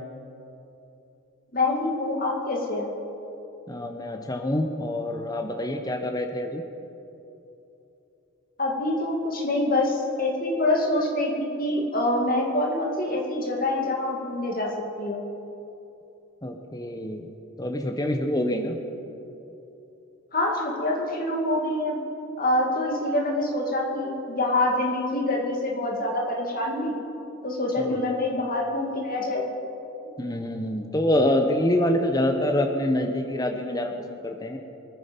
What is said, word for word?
मैं ठीक हूँ। आप कैसे हैं? अ, मैं अच्छा हूँ। और आप बताइए क्या कर रहे थे अभी। अभी तो कुछ नहीं, बस ऐसे ही थोड़ा सोच रही थी कि अ, मैं कौन कौन सी ऐसी जगह है जहाँ घूमने जा सकती हूँ। ओके। तो अभी छुट्टियां भी शुरू हो गई ना। हाँ, छुट्टियां तो शुरू हो गई हैं। अ, तो इसीलिए मैंने सोचा कि यहाँ दिल्ली की गर्मी से बहुत ज्यादा परेशान थी, तो सोचा क्यों ना कहीं बाहर घूम के आया जाए। हम्म हम्म हम्म। तो अ, दिल्ली वाले तो ज़्यादातर अपने नज़दीकी राज्यों में जाना पसंद करते हैं।